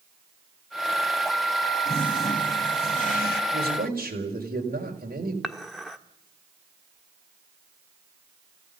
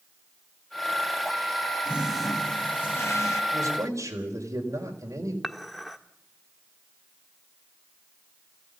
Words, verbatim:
I was quite sure that he had not in any